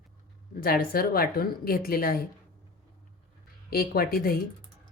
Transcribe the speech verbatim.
जाडसर वाटून घेतलेलं आहे. एक वाटी दही,